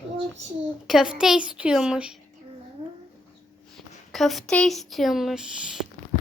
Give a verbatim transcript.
Köfte istiyormuş. Köfte istiyormuş.